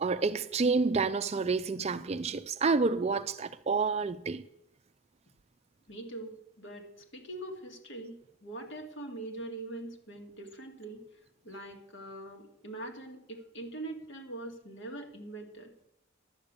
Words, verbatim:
or extreme dinosaur racing championships. I would watch that all day. Me too. But speaking of history, what if uh, major events went differently? Like, uh, imagine if internet uh, was never invented.